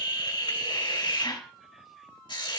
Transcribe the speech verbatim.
(no speech)